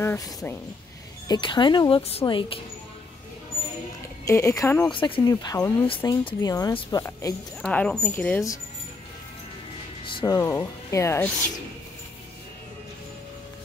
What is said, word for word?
Earth thing. It kind of looks like it, it kind of looks like the new Power Moves thing, to be honest, but it, I don't think it is. So yeah, it's